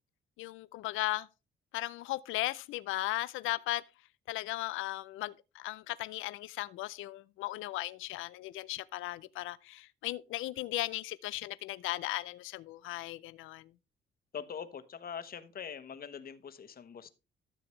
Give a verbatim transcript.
Yung kumbaga parang hopeless, 'di ba? So, dapat talaga, um, mag ang katangian ng isang boss yung maunawain siya, nandiya-diyan siya palagi para main naiintindihan niya yung sitwasyon na pinagdadaanan mo sa buhay, gano'n. Totoo po, tsaka siyempre maganda din po sa isang boss